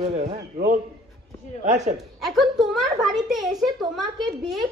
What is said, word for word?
এখন তোমার বাড়িতে এসে তোমাকে বিয়ে